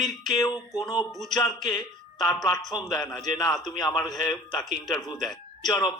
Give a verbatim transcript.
কেউ কোনো বুচারকে তার প্ল্যাটফর্ম দেয় না যে না তুমি আমার তাকে ইন্টারভিউ দেয়। জন